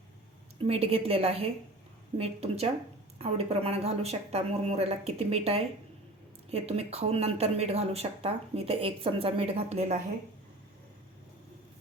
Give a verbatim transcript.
मीठ घेतलेलं आहे. मीठ तुमच्या आवडीप्रमाणे घालू शकता. मुरमुऱ्याला किती मीठ आहे हे तुम्ही खाऊन नंतर मीठ घालू शकता. मी ते एक चमचा मीठ घातलेलं आहे.